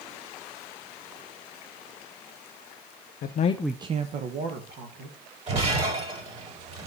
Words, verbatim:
At night we camp at a water pocket.